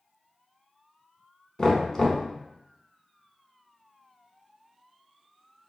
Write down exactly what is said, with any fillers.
(no speech)